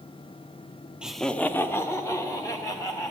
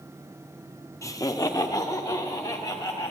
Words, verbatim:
(no speech)